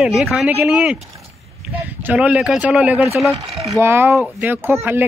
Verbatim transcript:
लिए खाने के लिए। चलो लेकर चलो लेकर चलो। वाओ देखो फल